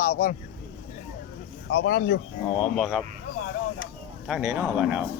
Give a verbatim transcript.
เอาก่อนเอาไปน้ำอยู่อ๋อบอกครับทางไหนเนาะบ้านเอา